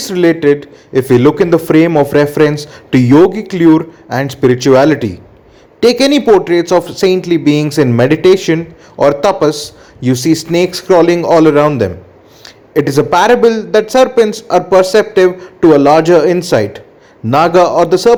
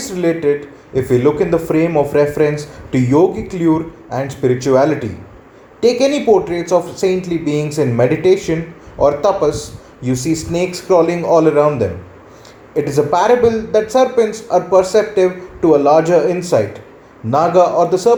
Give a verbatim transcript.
related if we look in the frame of reference to yogic lure and spirituality. Take any portraits of saintly beings in meditation or tapas, you see snakes crawling all around them. It is a parable that serpents are perceptive to a larger insight. Naga or the serpent